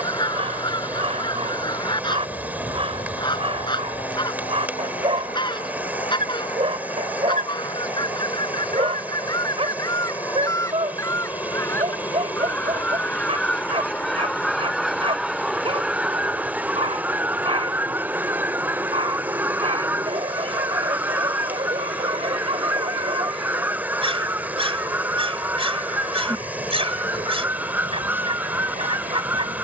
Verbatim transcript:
(no speech)